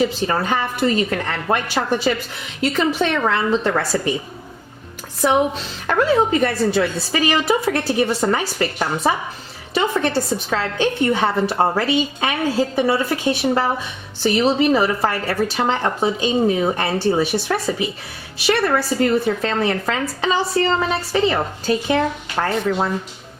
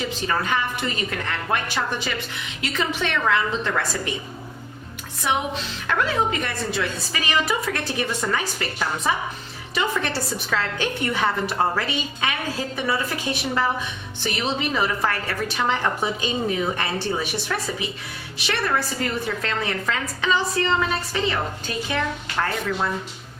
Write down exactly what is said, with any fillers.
chips. You don't have to. You can add white chocolate chips. You can play around with the recipe. So I really hope you guys enjoyed this video. Don't forget to give us a nice big thumbs up. Don't forget to subscribe if you haven't already, and hit the notification bell so you will be notified every time I upload a new and delicious recipe. Share the recipe with your family and friends, and I'll see you on my next video. Take care. Bye, everyone.